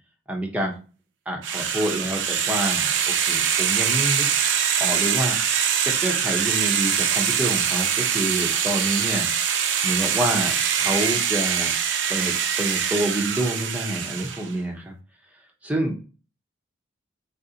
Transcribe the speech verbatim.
มีการอ่ะขอโทษแล้วแต่ว่าโอเคผมยังไม่นึกออกเลยว่าจะแก้ไขยังไงดีกับคอมพิวเตอร์ของเขาก็คือตอนนี้เนี่ยเหมือนกับว่าเขาจะเปิดเปิดตัว Windows ไม่ได้อะไรพวกนี้ครับซึ่ง